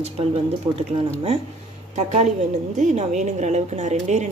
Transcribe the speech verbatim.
அஞ்சு பல் வந்து போட்டுக்கலாம். நம்ம தக்காளி வந்து நான் வேணுங்கிற அளவுக்கு நான் ரெண்டே ரெண்டு